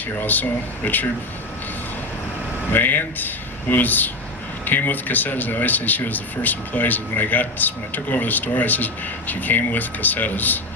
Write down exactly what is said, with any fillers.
Here also, Richard. My aunt was came with Casetas. I always say she was the first employee. When I got when I took over the store, I said she came with Casetas.